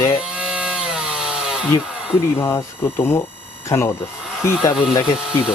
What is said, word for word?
でゆっくり回すことも可能です。引いた分だけスピード